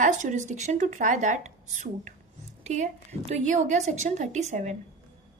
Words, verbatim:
Has jurisdiction to try that suit. ठीक है, तो ये हो गया सेक्शन थर्टी सेवन।